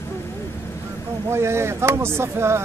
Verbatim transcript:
قوم قوم الصف.